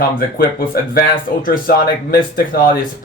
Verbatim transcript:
Comes equipped with advanced ultrasonic mist technology